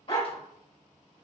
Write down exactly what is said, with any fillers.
(no speech)